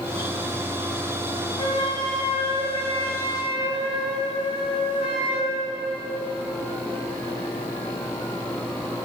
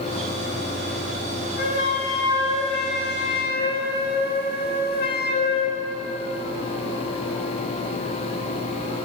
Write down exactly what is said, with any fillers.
(no speech)